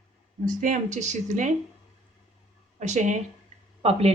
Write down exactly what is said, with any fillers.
नुस्तें आमचें शिजलें अशें पापलेट